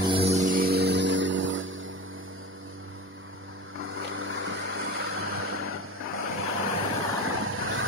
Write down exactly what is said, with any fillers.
(no speech)